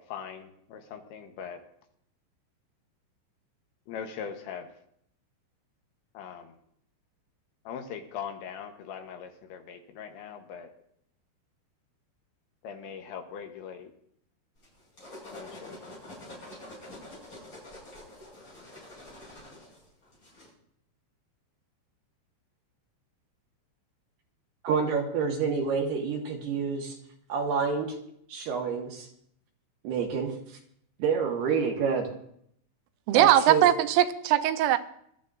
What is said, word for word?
fine or something, but no-shows have, um, I won't say gone down because a lot of my listings are vacant right now, but that may help regulate. I wonder if there's any way that you could use aligned showings, Megan. They're really good. Yeah, I'll definitely have to check check into that.